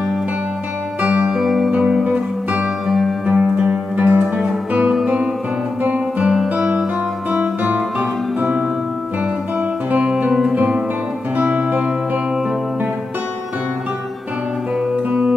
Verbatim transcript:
(no speech)